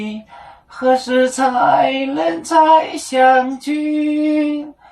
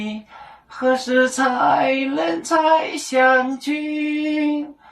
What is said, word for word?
何时才能再相聚？